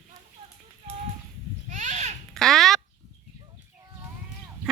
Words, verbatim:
ครับ